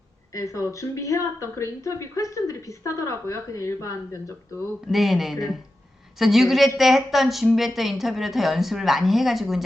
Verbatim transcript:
에서 준비해왔던 그런 인터뷰 퀘스천들이 비슷하더라고요. 그냥 일반 면접도. 네네네. 그래서 뉴그레 때 했던 준비했던 인터뷰를 더 연습을 많이 해가지고 이제